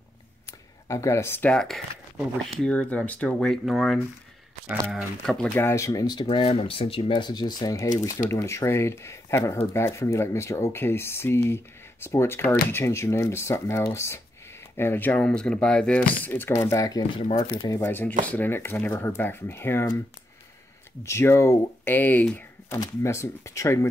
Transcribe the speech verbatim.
I've got a stack over here that I'm still waiting on. Um, a couple of guys from Instagram have sent you messages saying, hey, we're still doing a trade. Haven't heard back from you, like Mister O K C Sports Cards. You changed your name to something else. And a gentleman was going to buy this. It's going back into the market if anybody's interested in it, because I never heard back from him. Joe A. I'm messing, trading with